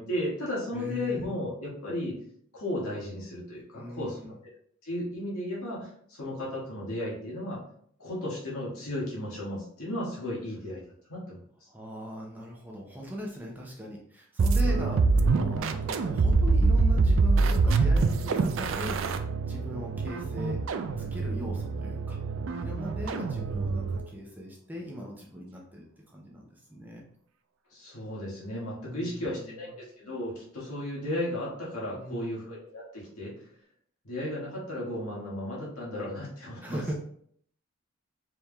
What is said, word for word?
で、ただその出会いええ。もやっぱり個を大事にするといううか、個を育ん。てるっていう意味で言えば、その方との出会いっていうのは、個としての強い気持ちを持つっていうのはすごいいい出会いだったなって思います。ああ、なるほど。ほんとですね、確かに。その例が、あの、ほんとにいろんな自分とか出会いの積み重ねで、自分を形成づける要素というか、いろんな出会いが自分をなんか形成して、今の自分になってるって感じなんですね。そうですね、全く意識はしてないんですけど、きっとそういう出会いがあったから、こういううん。風になってきて、出会いがなかったら傲慢なままだったんだろうなって思います。